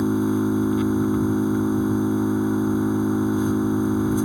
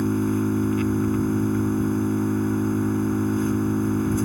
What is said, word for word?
(no speech)